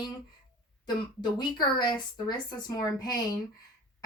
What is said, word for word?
the, the weaker wrist, the wrist that's more in pain,